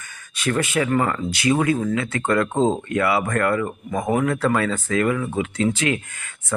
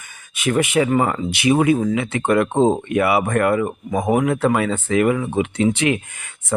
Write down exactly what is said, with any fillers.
శివశర్మ జీవుడి ఉన్నతి కొరకు యాభై ఆరు మహోన్నతమైన సేవలను గుర్తించి